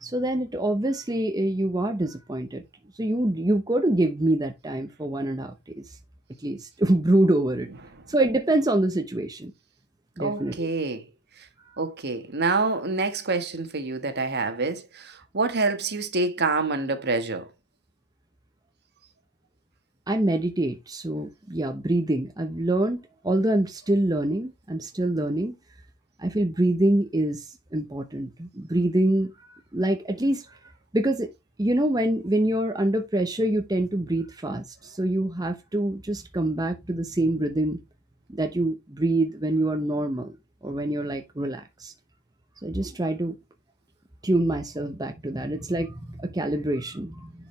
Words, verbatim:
So then it obviously uh, you are disappointed. So you you've got to give me that time for one and a half days at least to brood over it. So it depends on the situation, definitely. Okay. Okay. Now, next question for you that I have is, what helps you stay calm under pressure? I meditate. So yeah, breathing. I've learned, although I'm still learning, I'm still learning. I feel breathing is important. Breathing, like at least because you know when when you're under pressure, you tend to breathe fast. So you have to just come back to the same rhythm that you breathe when you are normal or when you're like relaxed. So I just try to tune myself back to that. It's like a calibration.